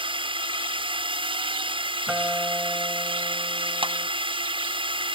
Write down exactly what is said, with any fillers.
(no speech)